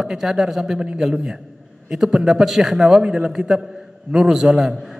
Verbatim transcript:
pakai cadar sampai meninggal dunia. Itu pendapat Syekh Nawawi dalam kitab Nuruz Zalam.